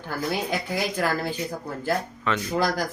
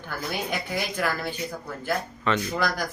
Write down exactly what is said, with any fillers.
ਅਠਾਨਵੇਂ ਇੱਕ ਹੈਗਾ ਚੁਰਾਨਵੇਂ ਛੇ ਸੌ ਇਕਵੰਜਾ ਹਾਂਜੀ ਸੋਲਾਂ